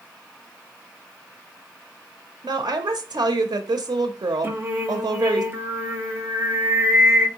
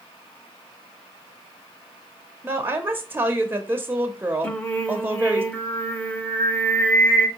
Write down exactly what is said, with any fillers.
Now, I must tell you that this little girl, although very